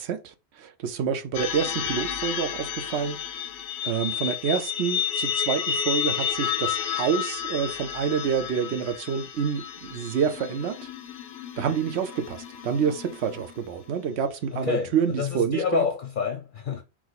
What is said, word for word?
Z. Das ist zum Beispiel bei der ersten Pilotfolge auch aufgefallen. Ähm, von der ersten zur zweiten Folge hat sich das Haus äh, von einer der, der Generationen in sehr verändert. Da haben die nicht aufgepasst. Da haben die das Set falsch aufgebaut. Ne? Da gab es mit anderen Okay. Türen, Und die es das vorher ist dir nicht aber gab. aufgefallen?